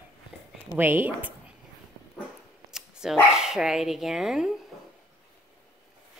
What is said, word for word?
Wait. So try it again.